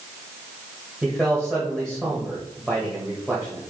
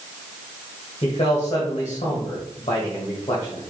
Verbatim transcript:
He felt suddenly somber, biting in reflection.